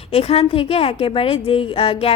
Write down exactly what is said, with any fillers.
এখান থেকে একেবারে যেই গ্যাপ